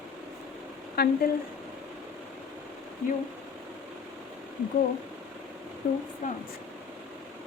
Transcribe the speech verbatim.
until you go to France.